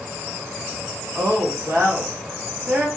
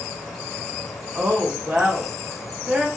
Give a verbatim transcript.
Oh, well, there are